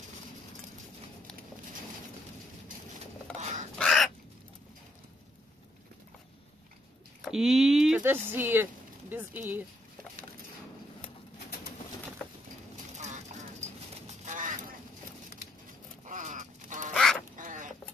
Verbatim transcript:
И... Подожди, без и.